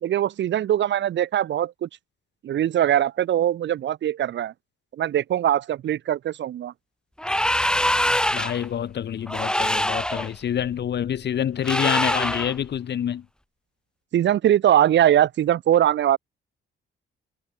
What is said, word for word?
लेकिन वो season two का मैंने देखा है बहुत कुछ रील्स वगैरह पे, तो वो मुझे बहुत ये कर रहा है, तो मैं देखूंगा, आज कंप्लीट करके सोऊंगा। भाई बहुत तगड़ी, बहुत तगड़ी, बहुत तगड़ी सीजन टू है, अभी सीजन थ्री भी आने वाली है अभी कुछ दिन में। सीजन थ्री तो आ गया यार, सीजन फोर आने वाला।